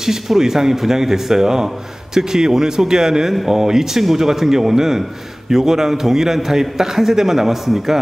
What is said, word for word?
칠십 퍼센트 이상이 분양이 됐어요. 특히 오늘 소개하는 어, 이 층 구조 같은 경우는 요거랑 동일한 타입 딱 한 세대만 남았으니까